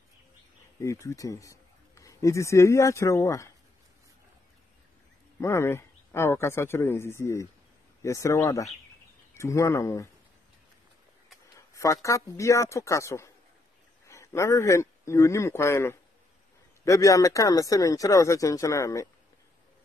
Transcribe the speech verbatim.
A two things. It is a yachra. Mammy, our Cassachra is here. Yes, Rawada. To one Fakat Bia to Castle. Never had you nim quino. Baby, I'm a kind of selling children such an channel.